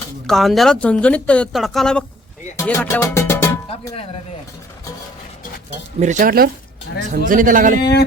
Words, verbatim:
कांद्याला झणझणीत तडका आला बघ. हे घातल्यावर मिरच्या घातल्यावर झणझणीत लागाले.